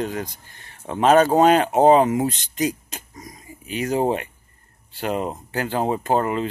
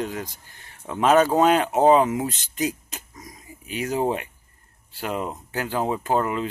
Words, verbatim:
It's a Maringouin or a Moustique, either way. So depends on what part of Louisiana.